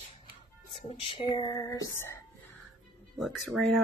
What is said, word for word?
Some chairs. Looks right out